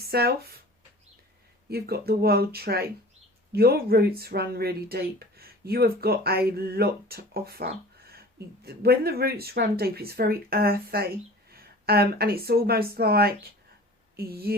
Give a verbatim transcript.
Self, you've got the World Tree. Your roots run really deep. You have got a lot to offer. When the roots run deep, it's very earthy. Um, and it's almost like you